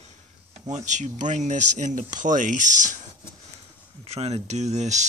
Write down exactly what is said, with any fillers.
once you bring this into place, I'm trying to do this